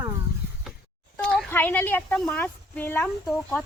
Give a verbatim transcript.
তো ফাইনালি একটা মাছ পেলাম। তো কত